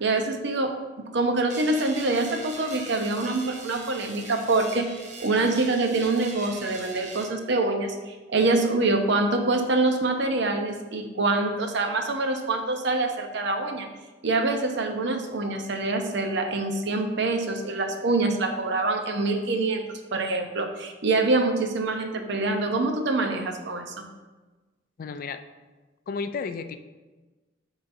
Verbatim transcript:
Y a veces digo, como que no tiene sentido. Y hace poco vi que había una, una polémica porque una chica que tiene un negocio de vender cosas de uñas, ella subió cuánto cuestan los materiales y cuánto, o sea, más o menos cuánto sale hacer cada uña. Y a veces algunas uñas salían a hacerla en cien pesos y las uñas las cobraban en mil quinientos, por ejemplo. Y había muchísima gente peleando. ¿Cómo tú te manejas con eso? Bueno, mira, como yo te dije que